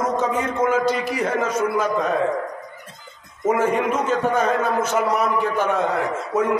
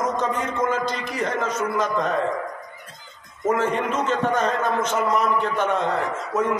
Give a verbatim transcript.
कबीर को न टीकी है न सुन्नत है, वो न हिंदू के तरह है न मुसलमान के तरह है, वो